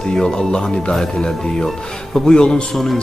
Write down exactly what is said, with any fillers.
yol, Allahın hidayət elədiyi yol. Və bu yolun sonu